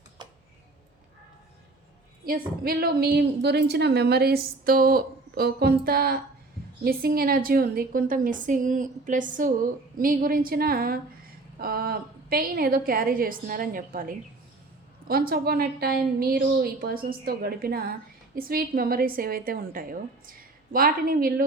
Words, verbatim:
Yes. వీళ్ళు మీ గురించిన మెమరీస్‌తో ఆహ్, కొంత మిస్సింగ్ ఎనర్జీ ఉంది. కొంత మిస్సింగ్ ప్లస్సు మీ గురించిన ఆహ్, పెయిన్ ఏదో క్యారీ చేస్తున్నారని చెప్పాలి. వన్స్ అపాన్ ఎ టైమ్ మీరు ఈ పర్సన్స్‌తో గడిపిన ఈ స్వీట్ మెమరీస్ ఏవైతే ఉంటాయో వాటిని వీళ్ళు